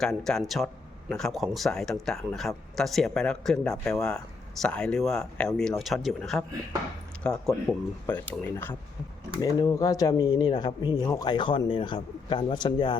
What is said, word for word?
การการช็อตนะครับของสายต่างๆนะครับถ้าเสียบไปแล้วเครื่องดับแปลว่าสายหรือว่า แอล มีเราช็อตอยู่นะครับก็กดปุ่มเปิดตรงนี้นะครับเมนูก็จะมีนี่นะครับมีหกไอคอนนี่นะครับการวัดสัญญาณ